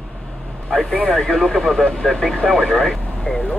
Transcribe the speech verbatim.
I think uh, you're looking for the, the big sandwich, right? Hello?